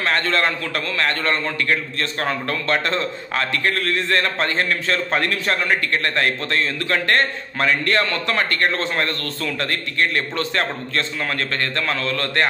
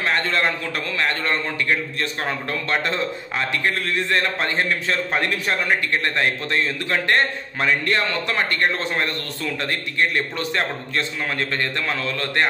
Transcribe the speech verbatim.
Match చూడాలనుకుంటాము, match చూడాలనుకుంటే టికెట్లు book చేసుకోవాలనుకుంటాము. But ఆ టికెట్లు రిలీజ్ అయిన పదిహేను నిమిషాలు పది నిమిషాల్లోనే టికెట్లు అయితే అయిపోతాయి. ఎందుకంటే మన ఇండియా మొత్తం ఆ టికెట్ల కోసం అయితే చూస్తూ ఉంటుంది. టికెట్లు ఎప్పుడు వస్తే అప్పుడు బుక్ చేసుకుందామని చెప్పేసి అయితే మన ఊళ్ళో అయితే